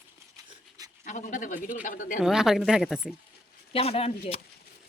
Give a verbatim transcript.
আপা কোনটা দেব ভিডিও কোনটা দেখা গেছে কি আমারটা আন দিকে